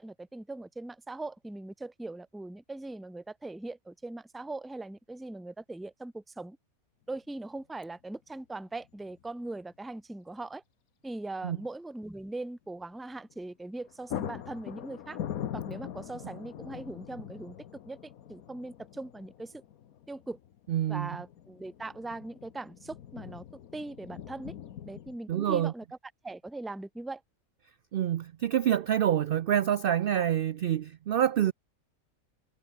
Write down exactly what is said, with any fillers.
được cái tình thương ở trên mạng xã hội thì mình mới chợt hiểu là, ừ, những cái gì mà người ta thể hiện ở trên mạng xã hội hay là những cái gì mà người ta thể hiện trong cuộc sống, đôi khi nó không phải là cái bức tranh toàn vẹn về con người và cái hành trình của họ ấy. Thì, ờ, Ừm. mỗi một người nên cố gắng là hạn chế cái việc so sánh bản thân với những người khác, hoặc nếu mà có so sánh đi cũng hãy hướng theo một cái hướng tích cực nhất định, chứ không nên tập trung vào những cái sự tiêu cực Ừm. và để tạo ra những cái cảm xúc mà nó tự ti về bản thân ấy. Đấy, thì mình Đúng cũng hy rồi. vọng là các bạn trẻ có thể làm được như vậy. Ừm, thì cái việc thay đổi thói quen so sánh này thì nó là từ